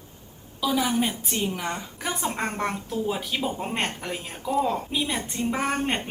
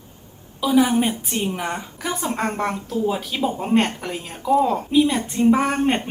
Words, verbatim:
เออนางแมทจริงนะเครื่องสำอางบางตัวที่บอกว่าแมทอะไรเงี้ยก็มีแมทจริงบ้างแมท